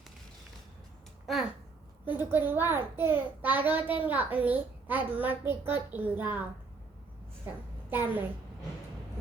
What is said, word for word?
อ่ะมันดูกันว่าตาโดนเต้นยาวอันนี้แต่มันเป็นก้อนอินยาวได้ไหม